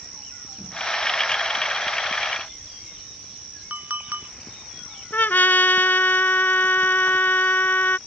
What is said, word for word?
(no speech)